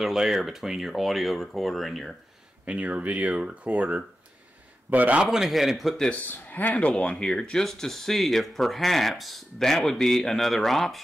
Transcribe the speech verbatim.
layer between your audio recorder and your and your video recorder. But I went ahead and put this handle on here just to see if perhaps that would be another option.